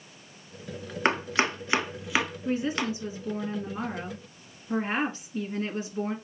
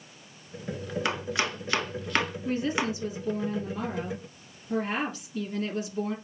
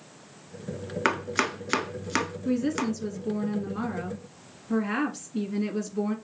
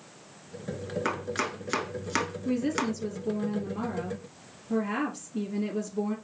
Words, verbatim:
Resistance was born in the morrow. Perhaps even it was born